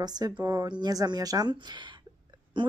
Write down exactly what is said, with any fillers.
papierosy, bo nie zamierzam.